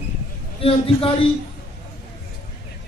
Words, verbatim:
के अधिकारी